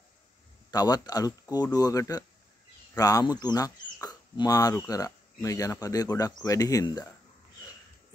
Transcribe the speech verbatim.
තවත් අලුත් කෝඩුවකට රාමු තුනක් මාරු කරා. මේ ජනපදයේ ගොඩක් වැඩි හින්දා